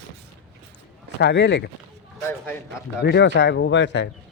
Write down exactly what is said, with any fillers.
साहेब येले का व्हिडिओ साहेब उबाळे साहेब